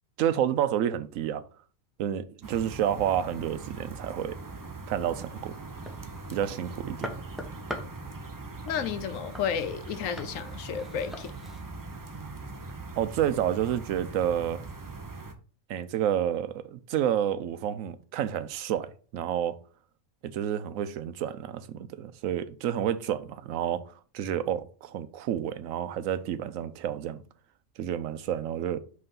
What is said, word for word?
就是投资报酬率很低啊，就是就是需要花很久的时间才会看到成果，比较辛苦一点。那你怎么会一开始想学 breaking？ 哦，最早就是觉得，哎、欸，这个这个舞风看起来很帅，然后也就是很会旋转啊什么的，所以就是很会转嘛，然后就觉得哦很酷哎，然后还在地板上跳这样，就觉得蛮帅，然后就